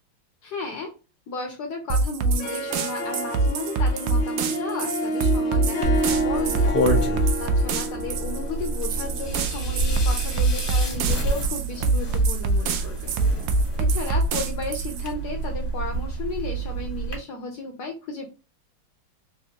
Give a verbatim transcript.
হ্যাঁ, বয়স্কদের কথা মন দিয়ে শোনা আর মাঝে, মাঝে তাদের মতামত নেওয়া তাদের সম্মান দেখানোর একটা বড় দিক। Gorgeous. তাছাড়া তাদের অনুভূতি বোঝার জন্য সময় নিয়ে কথা বললে তারা নিজেকেও খুব বেশি গুরুত্বপূর্ণ মনে করবে। এছাড়া পরিবারের সিদ্ধান্তে তাদের পরামর্শ নিলে সবাই মিলে সহজে উপায় খুঁজে